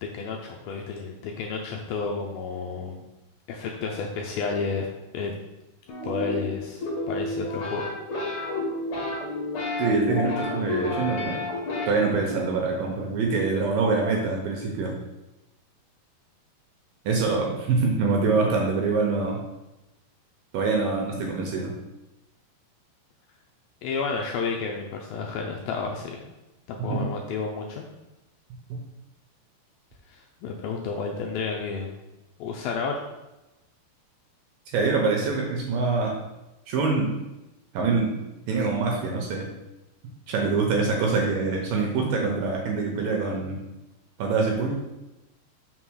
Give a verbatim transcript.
Tekken ocho, pero viste que Tekken ocho es todo como efectos especiales, eh, poderes, parece otro juego. Sí, el Tekken ocho es que yo no, todavía no pensando para comprar. Vi que era una buena meta al principio. Eso me motiva bastante, pero igual no, todavía no, no estoy convencido. Y bueno, yo vi que mi personaje no estaba así, tampoco me motivó mucho. Me pregunto cuál tendría que usar ahora. Sí, ahí me pareció que se llamaba Jun, también tiene como magia, no sé. Ya que te gustan esas cosas que son injustas contra la gente que pelea con patadas y puños.